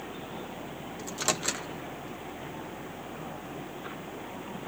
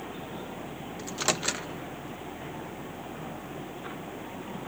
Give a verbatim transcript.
(no speech)